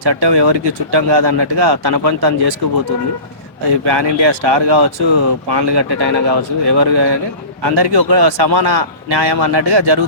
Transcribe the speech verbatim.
చట్టం ఎవరికి చుట్టం కాదన్నట్టుగా తన పని తను చేసుకుపోతుంది. ఈ పాన్ ఇండియా స్టార్ కావచ్చు, పాన్లు కట్టేటైనా కావచ్చు, ఎవరు కానీ అందరికీ ఒక సమాన న్యాయం అన్నట్టుగా జరుగుతుంది.